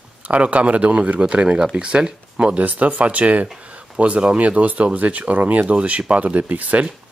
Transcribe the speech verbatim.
Are o cameră de unu virgulă trei megapixeli, modestă, face poze la o mie două sute optzeci ori o mie douăzeci și patru de pixeli.